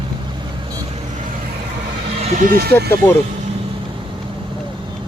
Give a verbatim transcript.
किती दिसतात का पोरं?